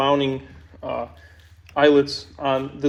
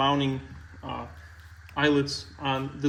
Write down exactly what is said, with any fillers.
mounting uh, eyelets on this